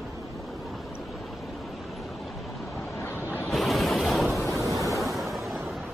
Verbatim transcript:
(no speech)